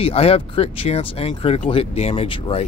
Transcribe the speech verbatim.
I have crit chance and critical hit damage right